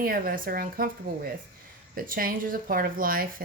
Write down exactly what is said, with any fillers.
many of us are uncomfortable with, but change is a part of life.